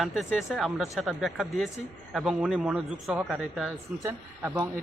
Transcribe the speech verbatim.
জানতে চেয়েছে, আমরা সেটা ব্যাখ্যা দিয়েছি এবং উনি মনোযোগ সহকারে এটা শুনছেন এবং